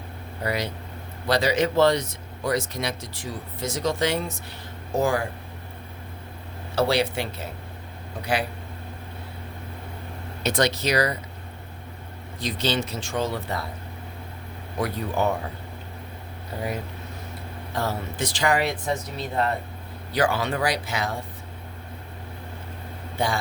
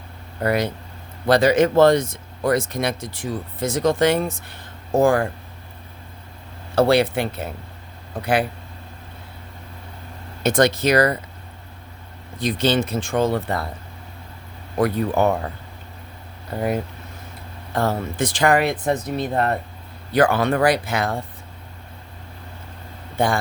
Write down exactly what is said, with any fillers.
Alright? Whether it was or is connected to physical things or a way of thinking. Okay? It's like here, you've gained control of that. Or you are. Alright? Um, this Chariot says to me that you're on the right path.